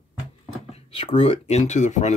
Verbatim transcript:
screw it into the front